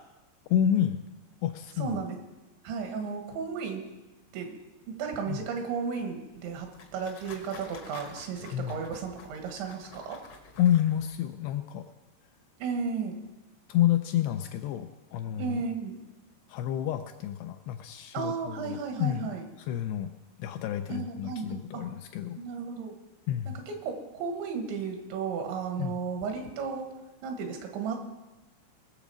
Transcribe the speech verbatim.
公務員。あ、そうなんです。はい、あの公務員って誰か身近に公務員で働いている方とか親戚とか親御さんとかいらっしゃいますか？あ、いますよ。なんか、えー、友達なんですけど、あの、えー、ハローワークっていうのかな、なんか仕事、はいはいはいはい、うん、そういうので働いてるのを聞いたことあるんですけど、なるほど、うん、なんか結構公務員っていうとあの、うん、割となんていうんですか、困っ